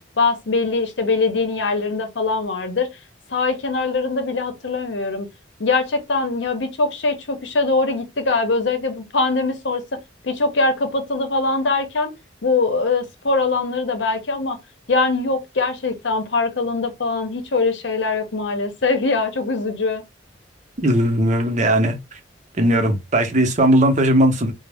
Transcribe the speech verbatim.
Bazı belli işte belediyenin yerlerinde falan vardır. Sahil kenarlarında bile hatırlamıyorum. Gerçekten ya birçok şey çöküşe doğru gitti galiba. Özellikle bu pandemi sonrası birçok yer kapatıldı falan derken bu e, spor alanları da belki ama yani yok gerçekten park alanında falan hiç öyle şeyler yok maalesef ya çok üzücü. Hmm, Yani bilmiyorum. Belki de İstanbul'dan taşınmalısın.